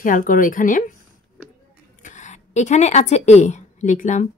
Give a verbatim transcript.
খেয়াল করো এখানে এখানে আছে এ লিখলাম